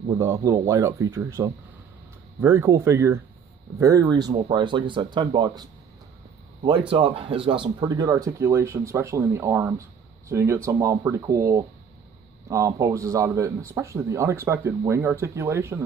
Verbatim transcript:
with a little light up feature. So very cool figure, very reasonable price. Like I said, ten bucks. Lights up. It's got some pretty good articulation, especially in the arms. So you can get some um, pretty cool um, poses out of it, and especially the unexpected wing articulation